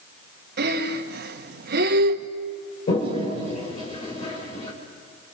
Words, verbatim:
(no speech)